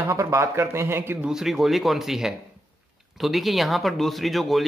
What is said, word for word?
यहाँ पर बात करते हैं कि दूसरी गोली कौन सी है। तो देखिए यहाँ पर दूसरी जो गोली